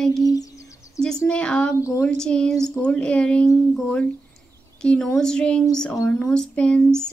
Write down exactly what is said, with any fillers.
जिसमें आप gold chains, gold earring, gold की नोज़ रिंग्स और नोज़ पिन्स